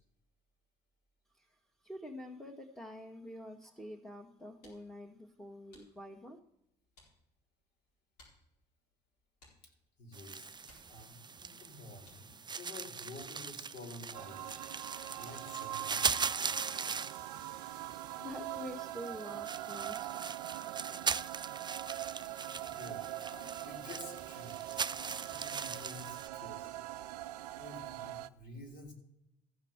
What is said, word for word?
You remember the time we all stayed up the whole night before we Viva? Yes, uh, in the morning, they were roaming with swollen eyes, like survivors. But we still laughed non-stop. Yeah, biggest trip, and biggest trip. And reasons